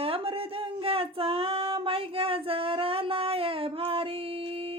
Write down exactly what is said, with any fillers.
मृदुंगाचा माई गजर लाय भारी.